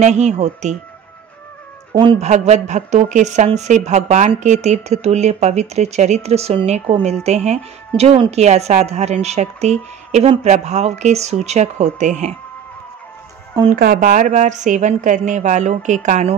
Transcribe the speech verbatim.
नहीं होती। उन भगवत भक्तों के संग से भगवान के तीर्थ तुल्य पवित्र चरित्र सुनने को मिलते हैं जो उनकी असाधारण शक्ति एवं प्रभाव के सूचक होते हैं। उनका बार बार सेवन करने वालों के कानों